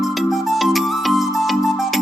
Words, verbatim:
(no speech)